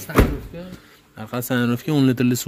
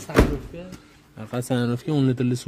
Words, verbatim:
صنروفی آقا صنروفی اون لیتر